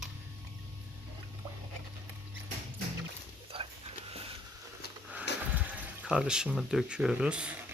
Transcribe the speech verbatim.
Karışımı döküyoruz.